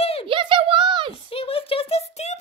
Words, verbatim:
Yes, it was! It was just a stupid